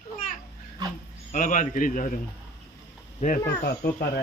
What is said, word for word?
Ala baad kali jaa rahe हैं। ये तोता तोता